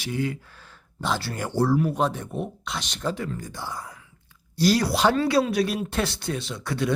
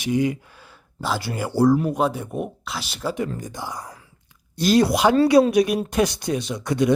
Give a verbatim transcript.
나중에 올무가 되고 가시가 됩니다. 이 환경적인 테스트에서 그들은